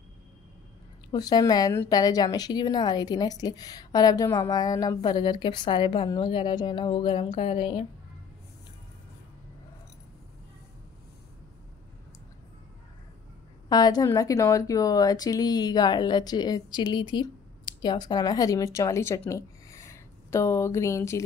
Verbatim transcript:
उस टाइम मैं पहले जामे शीरी बना रही थी ना इसलिए। और अब जो मामा है ना बर्गर के सारे बन वगैरह जो है ना वो गर्म कर रही हैं। आज हम ना किन्नौर की वो चिली गार्ल चिली थी, क्या उसका नाम है, हरी मिर्चों वाली चटनी, तो ग्रीन चिली